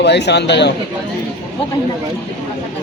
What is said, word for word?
भाई शांत हो जाओ।